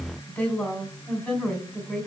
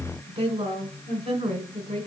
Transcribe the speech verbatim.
They love and venerate the great